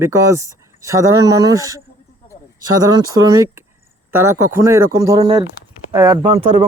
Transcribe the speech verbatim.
because সাধারণ মানুষ, সাধারণ শ্রমিক তারা কখনো এরকম ধরনের অ্যাডভান্সার এবং